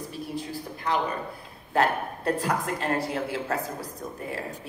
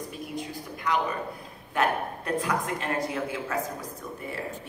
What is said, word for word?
speaking truth to power, that the toxic energy of the oppressor was still there.